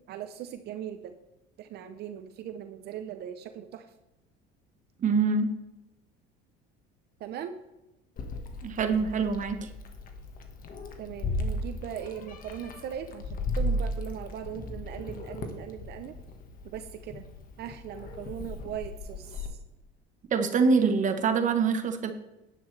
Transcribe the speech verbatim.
على الصوص الجميل ده اللي احنا عاملينه، اللي فيه جبنه موتزاريلا ده شكله تحفه. امم تمام. حلو حلو معاكي. تمام، ونجيب بقى ايه المكرونه اتسلقت عشان نحطهم بقى كلهم على بعض ونفضل نقلب نقلب نقلب نقلب وبس كده. احلى مكرونه بوايت صوص. طب استني البتاع ده بعد ما يخلص كده.